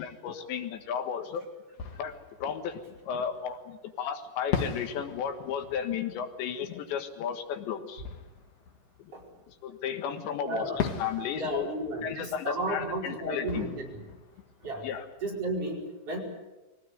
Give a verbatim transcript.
pursuing the job also. But from the uh, of the past five generations, what was their main job? They used to just wash the clothes. So they come from a washer's family, Yeah, so you can just understand how, the how this mentality. happened. Yeah, Yeah. just tell me when